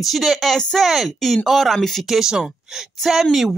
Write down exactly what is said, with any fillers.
She dey excel in all ramifications. Tell me